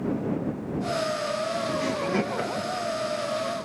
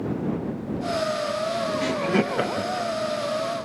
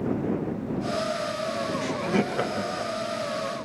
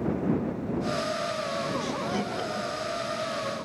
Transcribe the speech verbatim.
(no speech)